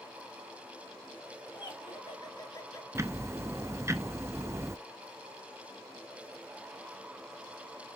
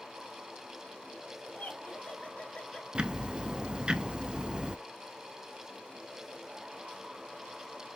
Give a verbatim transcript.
(no speech)